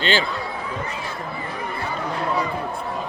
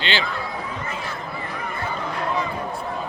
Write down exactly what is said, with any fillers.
Bir.